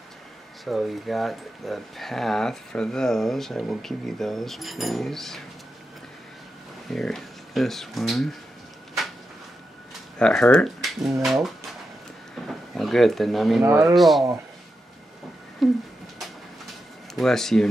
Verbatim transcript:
So you got the path for those. I will give you those, please. Here is this one. That hurt? No. Oh, good. The numbing works. Not at all. Bless you.